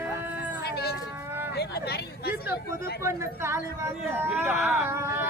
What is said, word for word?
இந்த புது பொண்ணு தாலி வாங்க